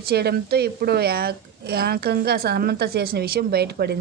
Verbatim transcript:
చేయడంతో ఇప్పుడు ఏకంగా సమంత చేసిన విషయం బయటపడింది.